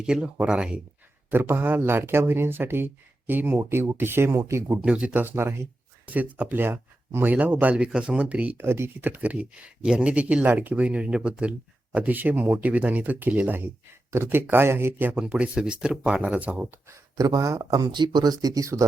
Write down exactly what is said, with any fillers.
देखील होणार आहे. तर पहा, लाडक्या बहिणींसाठी ही मोठी अतिशय मोठी गुड न्यूज इथं असणार आहे. तसेच आपल्या महिला व बालविकास मंत्री अदिती तटकरे यांनी देखील लाडकी बहीण योजनेबद्दल अतिशय मोठे विधान इथं केलेलं आहे. तर ते काय आहे ते आपण पुढे सविस्तर पाहणारच आहोत. तर पहा, आमची परिस्थिती सुद्धा